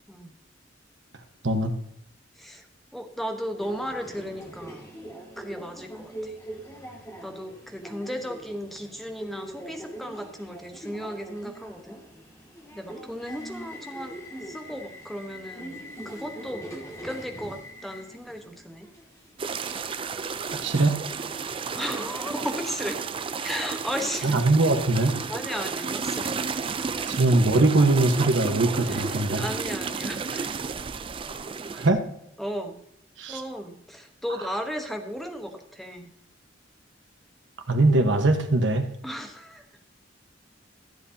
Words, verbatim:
응. 너는? 어, 나도 너 말을 들으니까 그게 맞을 것 같아. 나도 그 경제적인 기준이나 소비 습관 같은 걸 되게 중요하게 생각하거든. 근데 막 돈을 흥청망청 쓰고 막 그러면은 그것도 못 견딜 것 같다는 생각이 좀 드네. 확실해? 확실해. 아씨. 난 아닌 것 같은데? 아니야, 아니야. 확실해. 지금 머리 굴리는 소리가 여기까지 들리던데? 아니야, 아니야. 그래? 어. 그럼 너 나를 잘 모르는 것 같아. 아닌데 맞을 텐데.